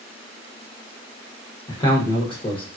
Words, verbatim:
I found no explosives.